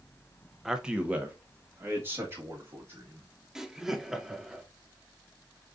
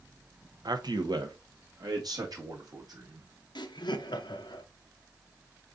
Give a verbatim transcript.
After you left, I had such a wonderful dream.